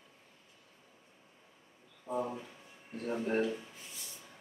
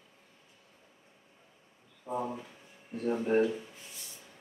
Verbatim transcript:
Isabel.